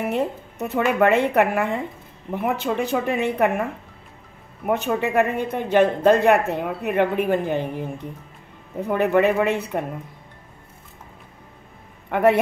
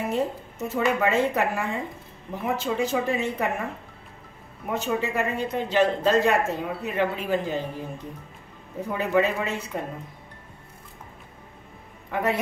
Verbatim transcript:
तो थोड़े बड़े ही करना है, बहुत छोटे छोटे नहीं करना। बहुत छोटे करेंगे तो जल गल जाते हैं और फिर रबड़ी बन जाएंगी इनकी, तो थोड़े बड़े बड़े ही करना। अगर